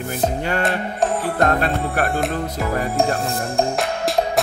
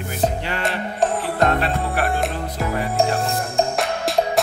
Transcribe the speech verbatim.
Dimensinya kita akan buka dulu supaya tidak mengganggu